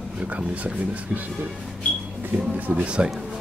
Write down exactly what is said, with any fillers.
Le camp des sacs de l'excuse qui est décédé ça.